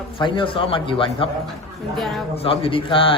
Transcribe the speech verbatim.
ไฟล์นี้ซ้อมมากี่วันครับเดือนครับซ้อมอยู่ที่ค่าย